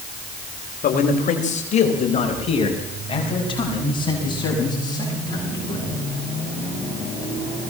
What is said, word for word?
But when the prince still did not appear, after a time he sent his servants a second time to him.